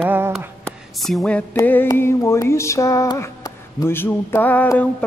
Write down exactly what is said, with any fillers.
Se um E T e um orixá nos juntaram